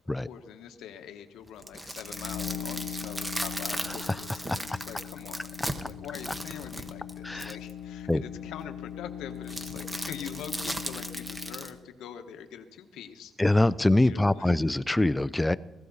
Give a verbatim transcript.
Right. Of course, in this day and age, you'll run like seven miles and all you smell is Popeye. Like, come on, man. Like, why are you playing with me like this? Like, and it's counterproductive, but it's like, you low-key feel like you deserve to go in there and get a two-piece. You know, to me, Popeyes is a treat, okay?